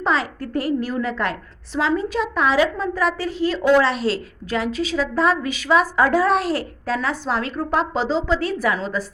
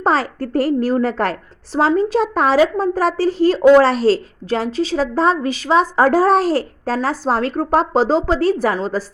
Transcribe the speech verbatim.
पाय तिथे न्यून काय. स्वामींच्या तारक मंत्रातील ही ओळ आहे. ज्यांची श्रद्धा विश्वास अढळ आहे त्यांना स्वामी कृपा पदोपदी जाणवत असते.